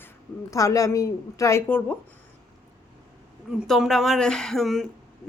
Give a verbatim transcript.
তাহলে আমি ট্রাই করব। তোমরা আমার